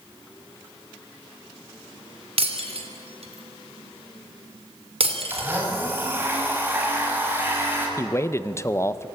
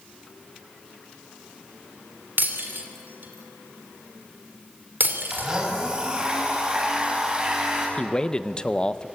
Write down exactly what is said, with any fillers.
He waited until all